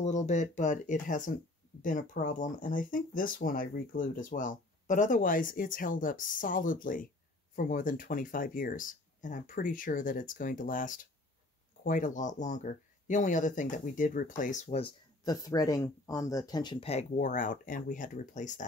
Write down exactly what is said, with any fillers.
a little bit, but it hasn't been a problem. And I think this one I re-glued as well. But otherwise, it's held up solidly for more than twenty-five years. And I'm pretty sure that it's going to last quite a lot longer. The only other thing that we did replace was the threading on the tension peg wore out, and we had to replace that.